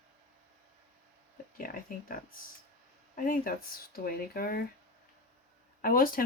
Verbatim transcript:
But yeah, I think that's I think that's the way to go. I was tempted